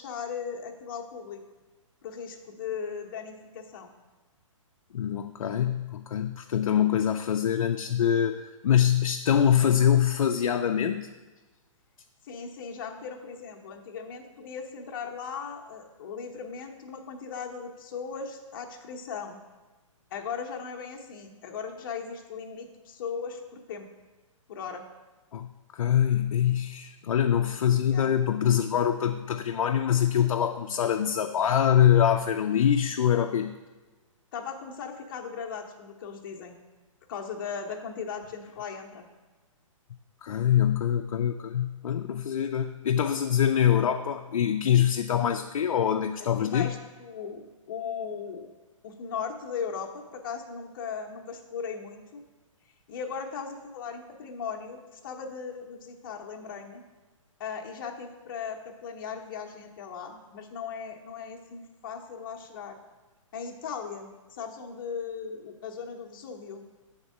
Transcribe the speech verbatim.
deixar aquilo ao público, por risco de danificação. Ok, ok. Portanto é uma coisa a fazer antes de... Mas estão a fazê-lo faseadamente? Sim, sim, já meteram, por exemplo, antigamente podia-se entrar lá uh, livremente uma quantidade de pessoas à descrição. Agora já não é bem assim. Agora já existe limite de pessoas por tempo, por hora. Ok, ixi. Olha, não fazia yeah. ideia para preservar o património, mas aquilo estava a começar a desabar, a haver lixo, era o quê? Estava a começar a ficar degradado, segundo o que eles dizem, por causa da, da quantidade de gente que lá entra. Ok, ok, ok, ok. Olha, não fazia ideia. E estavas a dizer na Europa, e quis visitar mais o quê? Ou onde é que gostavas de ir? O, o, o norte da Europa, que por acaso nunca, nunca explorei muito. E agora estavas a falar em património, gostava de, de visitar, lembrei-me, uh, e já tive para, para planear viagem até lá, mas não é, não é assim fácil lá chegar. Em Itália, sabes onde, a zona do Vesúvio,